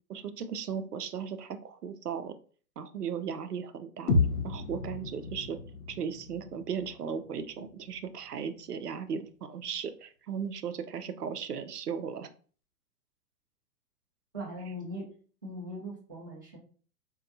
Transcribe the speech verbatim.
我说这个生活实在是太枯燥了，然后又压力很大，然后我感觉就是追星可能变成了我一种就是排解压力的方式，然后那时候就开始搞选秀了。完了，你一你一入佛门深，